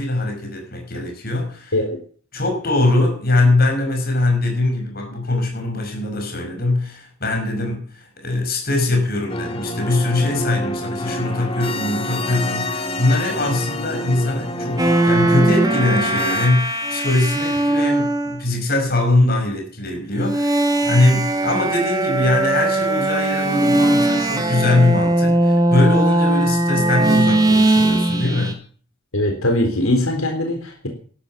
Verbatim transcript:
hareket etmek gerekiyor. Evet. Çok doğru. Yani ben de mesela hani dediğim gibi bak bu konuşmanın başında da söyledim. Ben dedim e, stres yapıyorum dedim. İşte bir sürü şey saydım sana. İşte şunu takıyorum, bunu takıyorum. Bunlar hep aslında insanı çok yani kötü etkileyen şeyler. Hem psikolojisini etkiliyor hem fiziksel sağlığını dahil etkileyebiliyor. Hani ama dediğim gibi yani her şey olacağı yere bunun mantığı çok güzel bir mantık. Böyle olunca böyle stresten de uzak olmuş oluyorsun değil mi? Evet tabii ki. İnsan kendini